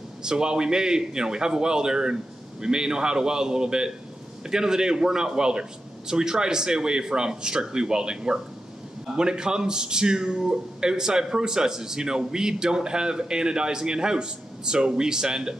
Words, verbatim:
So while we may, you know, we have a welder and we may know how to weld a little bit, at the end of the day, we're not welders. So we try to stay away from strictly welding work. When it comes to outside processes, you know, we don't have anodizing in-house. So we send